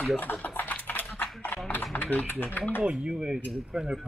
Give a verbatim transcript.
이겼습니다. 저희 이제 선거 이후에 이제 우크라이나를